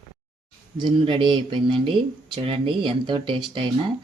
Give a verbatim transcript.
జున్ను రెడీ అయిపోయిందండి. చూడండి ఎంతో టేస్ట్ అయిన